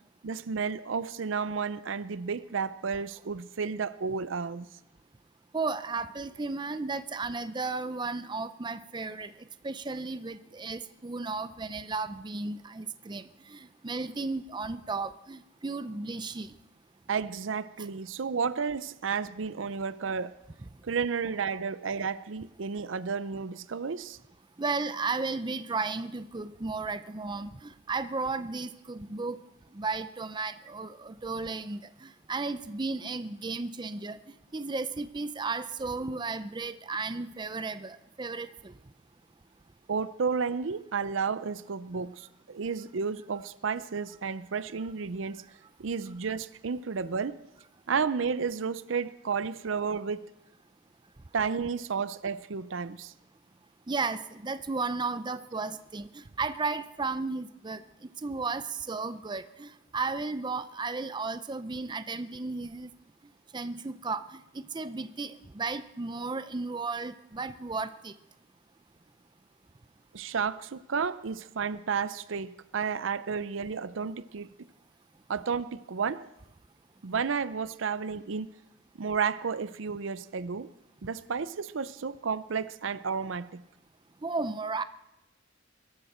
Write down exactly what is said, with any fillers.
The smell of cinnamon and the baked apples would fill the whole house. Oh, apple crema, that's another one of my favorite, especially with a spoon of vanilla bean ice cream melting on top. Pure blishy. Exactly. So, what else has been on your cul- culinary radar lately? Any other new discoveries? Well, I will be trying to cook more at home. I brought this cookbook by Tomat O- Ottoleng and it's been a game changer. His recipes are so vibrant and favorable, favorable. Ottolenghi, I love his cookbooks. His use of spices and fresh ingredients is just incredible. I have made his roasted cauliflower with tahini sauce a few times. Yes, that's one of the first thing I tried from his book. It was so good. I will bo- I will also be attempting his shanshuka. It's a bit bit more involved but worth it. Shakshuka is fantastic. I had a really authentic, authentic one when I was traveling in Morocco a few years ago. The spices were so complex and aromatic. Oh, Mora.